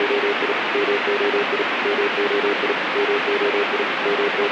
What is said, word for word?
(no speech)